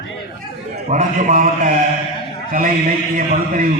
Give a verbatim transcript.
வடக்கு மாவட்ட கலை இலக்கிய பகுத்தறிவு